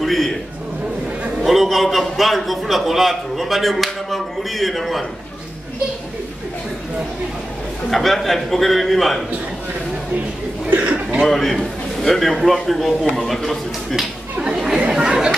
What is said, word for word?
Muliye. Oloka utakubanka ofuna collateral. Wamba ne mwana mangu muliye na mwana. Kabla atipokele ni mani. Moyo lini. Ndio mkulu mpingo kuma matero sixteen.